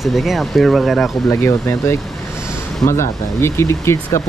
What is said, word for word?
देखें आप पेड़ वगैरह खूब लगे होते हैं तो एक मज़ा आता है। ये किड किड्स का